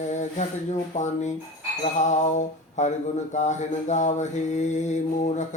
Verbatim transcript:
झट जो पानी रहाओ हर गुण काहिन गावही मूरख